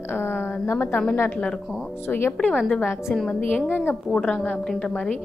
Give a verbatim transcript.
நம்ம தமிழ்நாட்டில் இருக்கோம். ஸோ எப்படி வந்து வேக்சின் வந்து எங்கெங்கே போடுறாங்க அப்படின்ற மாதிரி